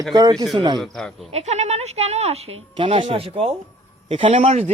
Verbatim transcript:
করার কিছু নাই। এখানে মানুষ কেন আসে? কেন আসে? এখানে মানুষ